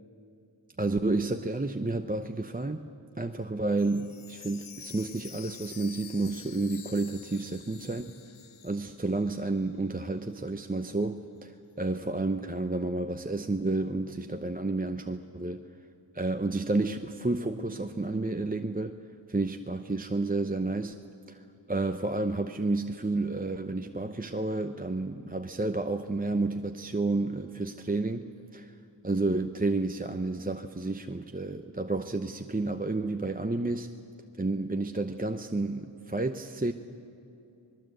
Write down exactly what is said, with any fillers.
Also ich sag dir ehrlich, mir hat Baki gefallen, einfach weil ich finde, es muss nicht alles, was man sieht, muss so irgendwie qualitativ sehr gut sein. Also solange es einen unterhaltet, sage ich es mal so. Äh, vor allem, keine Ahnung, wenn man mal was essen will und sich dabei ein Anime anschauen will äh, und sich da nicht Full Fokus auf den Anime legen will, finde ich Baki schon sehr, sehr nice. Äh, vor allem habe ich irgendwie das Gefühl, äh, wenn ich Baki schaue, dann habe ich selber auch mehr Motivation äh, fürs Training. Also Training ist ja eine Sache für sich und äh, da braucht es ja Disziplin, aber irgendwie bei Animes, wenn, wenn ich da die ganzen Fights sehe,